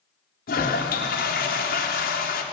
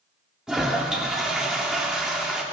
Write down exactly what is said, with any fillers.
(no speech)